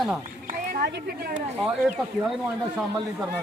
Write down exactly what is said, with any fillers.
ना ये पक्की वाले शामिल नहीं करना।